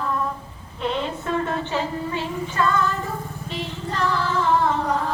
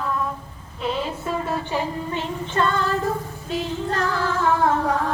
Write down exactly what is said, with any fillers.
యేసుడు జన్మించాడు విన్నావా?